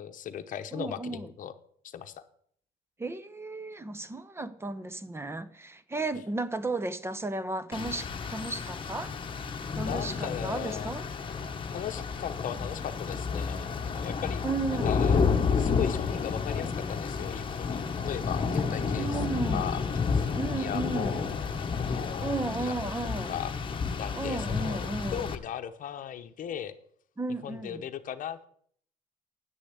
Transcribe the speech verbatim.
する会社のマーケティングをしてました。ええー、そうだったんですね。えー、なんかどうでしたそれは。楽し、楽しかった楽しかっなんかね、たですか？楽しかったは楽しかったですね。あのやっぱり、うなんか、ん。すごい商品が分かりやすかったんですよ、いろいろ。例えば、現代ケースとうん。か、うんイヤうん。ホン、うんう音楽とんか、なんで、うん。その、うんうん興味のある範囲で、うん。う日本で売れんるかな